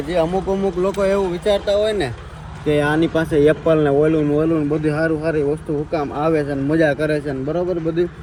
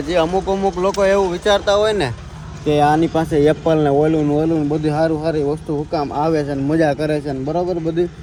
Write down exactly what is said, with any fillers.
જે અમુક અમુક લોકો એવું વિચારતા હોય ને કે આની પાસે એપલ ને ઓલું ને ઓલું ને બધું સારું સારી વસ્તુ હુકામ આવે છે ને મજા કરે છે ને બરાબર બધી